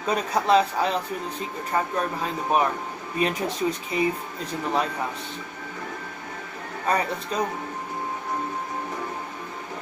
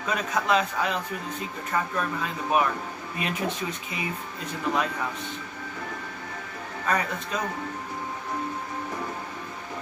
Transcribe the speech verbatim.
Go to Cutlass Isle through the secret trapdoor behind the bar. The entrance to his cave is in the lighthouse. Alright, let's go.